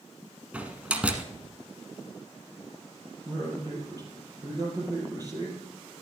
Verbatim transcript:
Where are the papers? Have you got the papers, see?